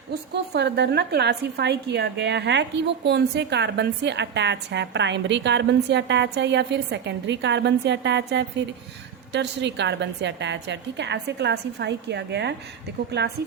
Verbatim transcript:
उसको फर्दर ना क्लासिफाई किया गया है कि वो कौन से कार्बन से अटैच है, प्राइमरी कार्बन से अटैच है या फिर सेकेंडरी कार्बन से अटैच है, फिर टर्शरी कार्बन से अटैच है। ठीक है, ऐसे क्लासिफाई किया गया है। देखो क्लासी